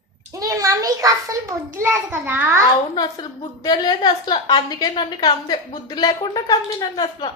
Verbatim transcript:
నీ మమ్మీకి అసలు బుద్ధి లేదు కదా. అవును, అసలు బుద్ధే లేదు అసలు. అందుకే నన్ను కంది, బుద్ధి లేకుండా కంది నన్ను అసలు.